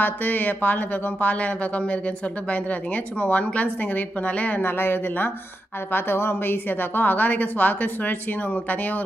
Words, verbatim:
பார்த்து பால்ன பெருக்கம் பால்யான பெருக்கம் இருக்குன்னு சொல்லிட்டு பயந்துடாதீங்க. சும்மா ஒன் கிளான்ஸ் நீங்கள் ரீட் பண்ணாலே நல்லா எழுதிடலாம். அதை பார்த்தவங்க ரொம்ப ஈஸியாக தான் இருக்கும். அகாரிகஸ் வாக்கு சுழற்சின்னு உங்களுக்கு தனியாக